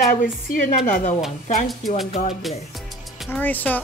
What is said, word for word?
I will see you in another one. Thank you and God bless. All right, so